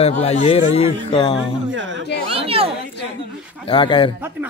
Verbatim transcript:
playera, hijo. Ya va a caer.